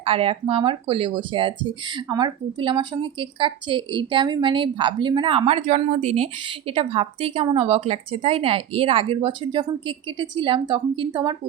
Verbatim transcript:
আর এখন আমার কোলে বসে আছে। আমার পুতুল আমার সঙ্গে কেক কাটছে, এইটা আমি মানে ভাবলে মানে আমার জন্মদিনে এটা ভাবতেই কেমন অবাক লাগছে, তাই না? এর আগের বছর যখন কেক কেটেছিলাম তখন কিন্তু আমার